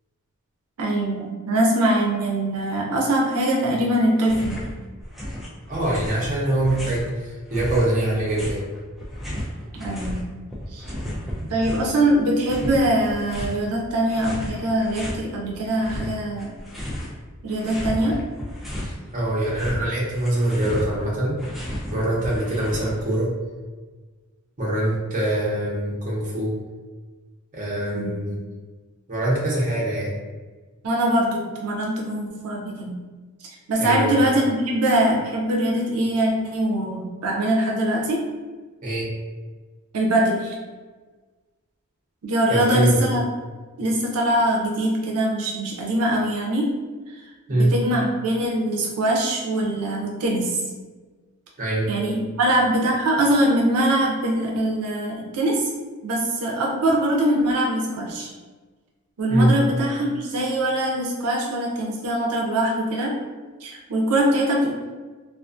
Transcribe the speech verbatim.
أيوه، أنا أسمع إن ال- أصعب حاجة تقريبا الطفل. اه يعني عشان هو محتاج لياقة بدنية عالية جدا. أيوه. طيب أصلا بتحب آه، رياضات تانية أو حاجة لعبت قبل كده حاجة رياضات تانية؟ اه يعني انا أنا لعبت معظم الرياضات عامة. مرنت قبل كده مثلا كورة، مرنت آم، كونغ فو، آم، مرنت كذا حاجة يعني. وأنا برضو اتمرنت كونغ فو قبل كده. بس عارف ايوه. دلوقتي أنا بحب بحب رياضة إيه يعني وبعملها لحد دلوقتي؟ ايه. البادل. دي طب رياضة حلو لسه ده. لسه طالعة جديد كده، مش مش قديمة قوي يعني. مم. بتجمع بين السكواش وال- والتنس. ايوه. يعني الملعب بتاعها أصغر من ملعب ال- ال- التنس، بس أكبر برضو من ملعب السكواش. مم. والمضرب بتاعها مش زي ولا السكواش ولا التنس، ليها مضرب لوحده كده. والكرة بتاعتها